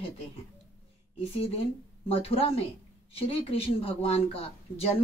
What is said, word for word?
कहते हैं। इसी दिन मथुरा में श्री कृष्ण भगवान का जन्म